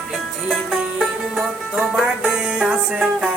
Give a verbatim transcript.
পৃথিবীর মধ্যভাগে আছে